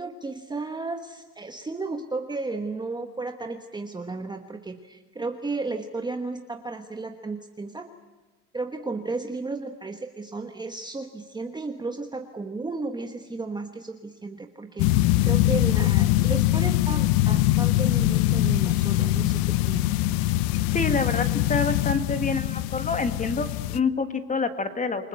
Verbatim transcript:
Quizás, eh, sí me gustó que no fuera tan extenso, la verdad, porque creo que la historia no está para hacerla tan extensa. Creo que con tres libros me parece que son es suficiente, incluso hasta con uno hubiese sido más que suficiente, porque creo que la la historia está bastante bien hecha en una sola, no sé qué opinas. Sí, la verdad sí está bastante bien en uno solo. Entiendo un poquito la parte del autor